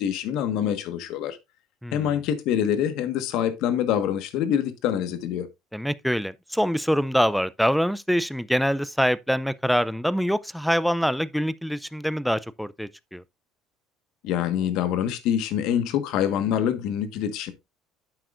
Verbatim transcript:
değişimini anlamaya çalışıyorlar. Hem Hımm, anket verileri hem de sahiplenme davranışları birlikte analiz ediliyor. demek öyle. Son bir sorum daha var. Davranış değişimi genelde sahiplenme kararında mı yoksa hayvanlarla günlük iletişimde mi daha çok ortaya çıkıyor? Yani davranış değişimi en çok hayvanlarla günlük iletişim